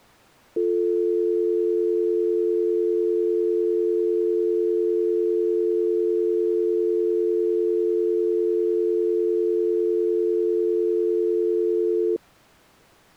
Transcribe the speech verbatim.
(no speech)